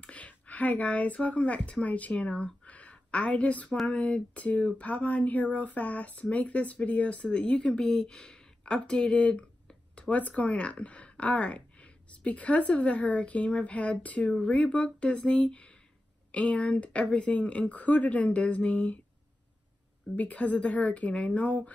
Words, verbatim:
Hi guys, welcome back to my channel. I just wanted to pop on here real fast, make this video so that you can be updated to what's going on. Alright, so because of the hurricane, I've had to rebook Disney and everything included in Disney because of the hurricane. I know